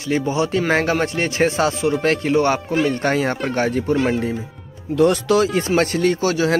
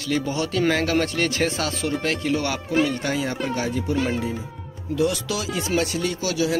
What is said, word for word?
मछली बहुत ही महंगा मछली है, छः सात सौ रुपये किलो आपको मिलता है यहाँ पर गाजीपुर मंडी में। दोस्तों इस मछली को जो है